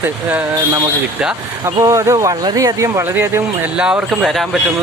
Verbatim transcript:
നമുക്ക് കിട്ടുക. അപ്പോൾ അത് വളരെയധികം വളരെയധികം എല്ലാവർക്കും വരാൻ പറ്റുന്ന